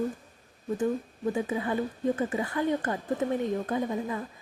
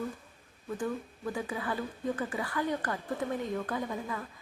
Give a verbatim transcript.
బుధు బుధ గ్రహాలు ఈ యొక్క గ్రహాల యొక్క అద్భుతమైన యోగాల వలన